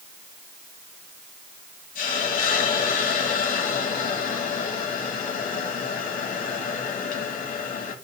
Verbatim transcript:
(no speech)